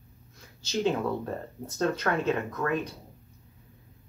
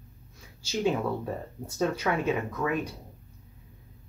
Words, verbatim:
cheating a little bit. Instead of trying to get a great